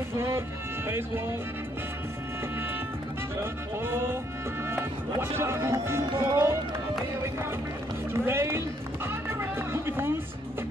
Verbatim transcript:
Foot, spacewalk. Jump, pull. Watch out, pull. Here we come. Trail.